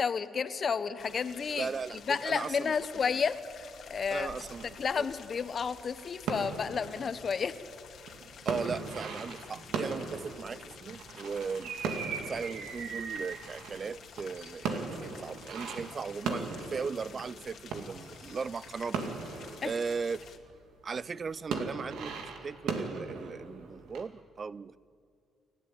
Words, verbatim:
والكرشه والحاجات دي لا لا لا بقلق أصلاً منها شويه. آه، أصلاً شكلها مش بيبقى عاطفي فبقلق منها شويه. اه لا فعلا عندك حق، دي انا متفق معاكي فيه، وفعلا الاثنين دول كاكلات يعني مش هينفعوا مش هينفعوا هم كفايه الاربعه اللي فاتوا دول الاربع قنابل. آه على فكره مثلا ما دام عندك تاكل الممبار او